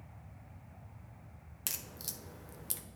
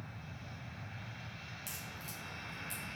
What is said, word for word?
(no speech)